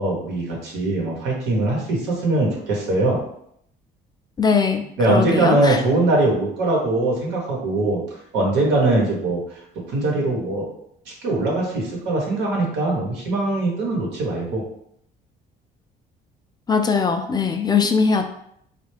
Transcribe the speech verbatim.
어 우리 같이 어 파이팅을 할 수 있었으면 좋겠어요. 네. 네 그러게요. 언젠가는 좋은 날이 올 거라고 생각하고 언젠가는 이제 뭐 높은 자리로 뭐 쉽게 올라갈 수 있을 거라 생각하니까 너무 희망의 끈을 놓지 말고 맞아요. 네. 열심히 해야